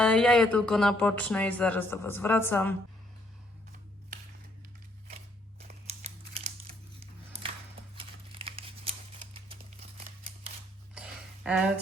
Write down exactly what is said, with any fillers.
Ja je tylko napocznę i zaraz do Was wracam.